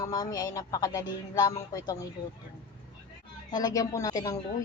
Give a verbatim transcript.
Mami ay napakadali lamang po itong iluto. Lalagyan po natin ng luya.